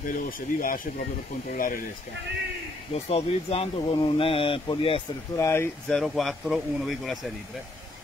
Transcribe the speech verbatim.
veloce, vivace, proprio per controllare l'esca. Lo sto utilizzando con un poliestere Toray zero quattro uno virgola sei litre.